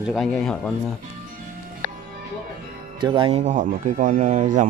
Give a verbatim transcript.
Trước anh anh hỏi con trước anh ấy có hỏi một cái con dòng